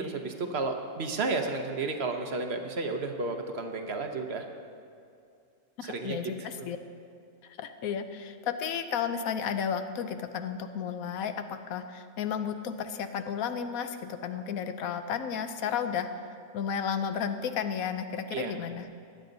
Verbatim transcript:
Terus habis itu kalau bisa ya seneng sendiri, kalau misalnya nggak bisa ya udah bawa ke tukang bengkel aja udah. Seringnya Iya juga gitu. sih. Iya. Tapi kalau misalnya ada waktu gitu kan untuk mulai, apakah memang butuh persiapan ulang nih Mas gitu kan? Mungkin dari peralatannya secara udah lumayan lama berhenti kan ya. Nah kira-kira Iya. gimana?